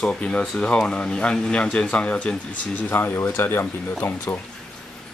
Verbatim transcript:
锁屏的时候呢，你按音量键上要键几，其实它也会在亮屏的动作。